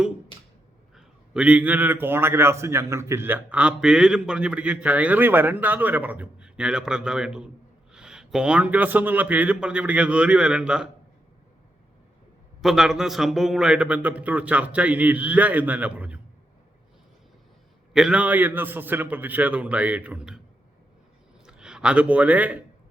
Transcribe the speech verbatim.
ഒരു ഇങ്ങനൊരു കോണ ഗ്ലാസ് ഞങ്ങൾക്കില്ല. ആ പേരും പറഞ്ഞ് പിടിക്കാൻ കയറി വരണ്ടെന്ന് വരെ പറഞ്ഞു. ഞാനപ്പുറം എന്താ വേണ്ടത്? കോൺഗ്രസ് എന്നുള്ള പേരും പറഞ്ഞ് പിടിക്കാൻ കയറി വരണ്ട. ഇപ്പം നടന്ന സംഭവങ്ങളുമായിട്ട് ബന്ധപ്പെട്ടൊരു ചർച്ച ഇനിയില്ല എന്ന് തന്നെ പറഞ്ഞു. എല്ലാ എൻ എസ് എസിലും പ്രതിഷേധം ഉണ്ടായിട്ടുണ്ട്. അതുപോലെ